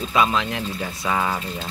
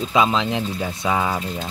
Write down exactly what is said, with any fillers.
utamanya di dasar ya.